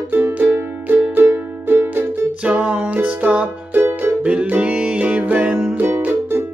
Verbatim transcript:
Don't stop believing.